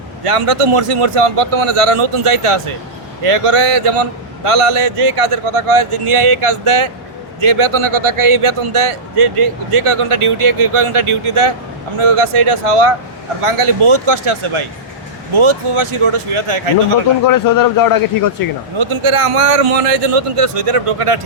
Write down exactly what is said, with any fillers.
যে আমরা তো মরছি মরছি আমার বর্তমানে যারা নতুন যাইতে আছে এ করে যেমন দালালে যে কাজের কথা কয় যে নিয়ে এই কাজ দেয়, যে বেতনের কথা কয় এই বেতন দেয়, যে যে কয় ঘন্টা ডিউটি কয় ঘন্টা ডিউটি দেয়, আপনার কাছে এইটা চাওয়া। আর বাঙালি বহুত কষ্টে আছে ভাই, বহুত প্রবাসী রোডে শুয়ে থাকে। নতুন করে সৌদি আরব যাওয়াটা কি ঠিক হচ্ছে কিনা? নতুন করে আমার মনে হয় যে নতুন করে সৌদি আরব ঢোকাটা